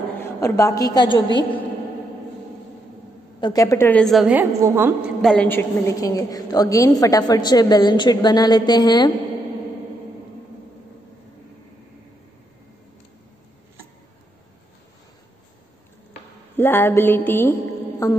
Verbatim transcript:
और बाकी का जो भी कैपिटल रिजर्व है वो हम बैलेंस शीट में लिखेंगे। तो अगेन फटाफट से बैलेंस शीट बना लेते हैं। लायबिलिटी